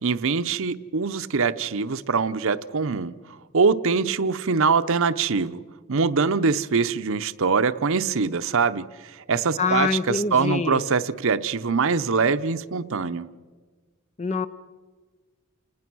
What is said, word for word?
Invente usos criativos para um objeto comum, ou tente o final alternativo, mudando o desfecho de uma história conhecida, sabe? Essas Ah, práticas tornam o entendi. processo criativo mais leve e espontâneo. No